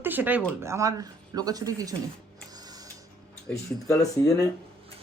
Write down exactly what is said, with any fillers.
সেটাই বলবে, আমার লোকাছুটি কিছু নেই। এই শীতকালের সিজনে